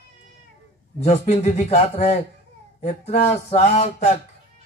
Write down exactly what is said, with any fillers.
Jasmine दीदी कहत रहे इतना साल तक